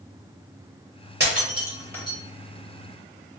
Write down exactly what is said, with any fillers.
(no speech)